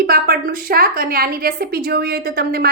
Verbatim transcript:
પાપડનું શાક અને આની રેસીપી જોવી હોય તો તમને